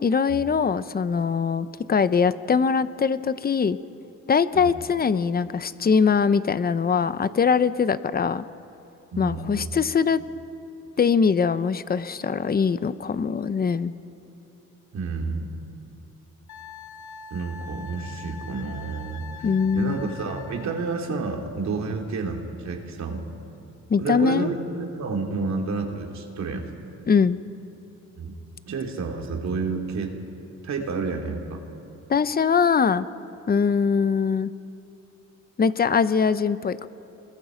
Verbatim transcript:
いろいろその機械でやってもらってる時、だいたい常になんかスチーマーみたいなのは当てられてたから、まあ保湿するって意味ではもしかしたらいいのかもね。うん。なんか欲しいかな。うえ、なんかん。さ、見た目はさ、どういう系なの千秋さんは。俺、見た目。俺の見た目はもうなんとなく知っとるやん。うん。うん。千秋さんはさ、どういう系、タイプあるやん、やっぱ。私は、うーん、めっちゃアジア人っぽいかも。